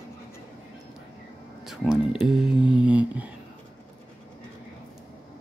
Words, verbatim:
twenty-eight.